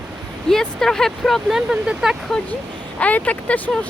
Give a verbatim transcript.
jest trochę problem, będę tak chodzić, ale tak też można